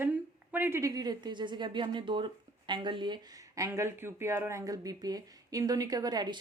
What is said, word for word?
One eighty degree रहती है। जैसे कि अभी हमने दो एंगल लिए, एंगल क्यू पी आर और एंगल बी पी ए, इन दोनों के अगर एडिशन